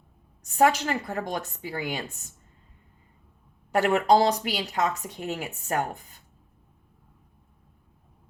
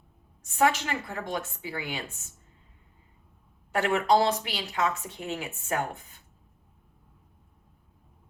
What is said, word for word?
such an incredible experience that it would almost be intoxicating itself.